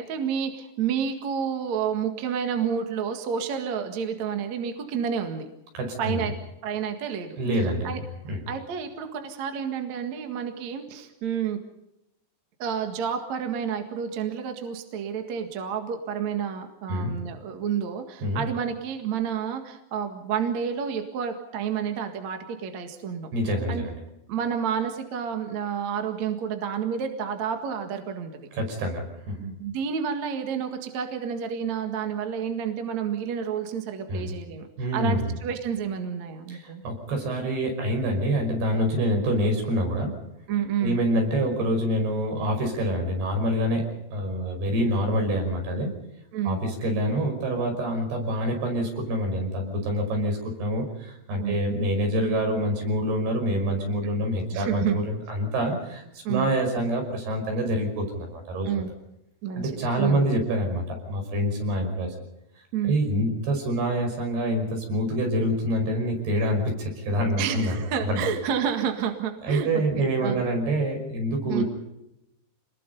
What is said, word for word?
అయితే మీ మీకు ముఖ్యమైన మూడ్‌లో సోషల్ జీవితం అనేది మీకు కిందనే ఉంది. ఖచ్చితంగా. పైనయి పైనయితే లేదు. లేదండి. అయి హ్మ్. అయితే ఇప్పుడు కొన్నిసార్లు ఏంటంటే అండి మనకి హ్మ్. ఆహ్, జాబ్ పరమైన ఇప్పుడు జనరల్‌గా చూస్తే ఏదైతే జాబ్ పరమైన ఆహ్, హ్మ్. హ్మ్, ఉందో హుహు. అది మనకి మన ఆహ్, వన్ డేలో ఎక్కువ టైం అనేది అదే వాటికే కేటాయిస్తూ ఉంటాం. నిజంగా. అండ్ నిజంగండి. మన మానసిక ఆహ్, ఆరోగ్యం కూడా దాని మీదే దాదాపుగా ఆధారపడి ఉంటది. ఖచ్చితంగా. హ్మ్. దీనివల్ల ఏదైనా ఒక చికాకేదైనా జరిగినా దానివల్ల ఏంటంటే మనం మిగిలిన రోల్స్‌ని సరిగ్గా ప్లే హ్మ్. చేయలేము. అలాంటి హ్మ్. సిట్యుయేషన్స్ ఏమైనా ఉన్నాయా మీకు? ఒక్కసారి అయిందండి. అంటే దాని నుంచి నేనెంతో నేర్చుకున్నా గూడా. హ్మ్. హ్మ్. ఏమైందంటే ఒకరోజు నేను ఆఫీస్‌కెళ్ళానండి. నార్మల్‌గానే ఆహ్, వెరీ నార్మల్ డే అనమాట అది. హ్మ్. ఆఫీస్‌కెళ్ళాను. తర్వాత అంతా బానే పని జేసుకుంటున్నామండి. ఎంత అద్భుతంగా పని జేసుకుంటున్నాము. అంటే హ్మ్. మేనేజర్ గారు మంచి మూడ్‌లో ఉన్నారు. మేము మంచి మూడ్‌లో ఉన్నాం. హెచ్ఆర్ మంచి మూడ్‌లో ఉన్నారు. అంతా హ్మ్. సునాయాసంగా, ప్రశాంతంగా జరిగిపోతుందనమాట హ్మ్. రోజంతా. అంటే మంచిది. హ్మ్. చాలామంది జెప్పారనమాట. మా ఫ్రెండ్స్, మా ఎంప్లాయీస్. హ్మ్. "అరేయ్! ఇంత సునాయాసంగా, ఇంత స్మూత్‌గా జరుగుతుందంటేనే నీకు తేడా అనిపించట్లేదా?" అన్నట్టన్నారు అందరూ. అయితే ఓకే. ఆ! నేనేమన్నానంటే, "ఎందుకు" హ్మ్.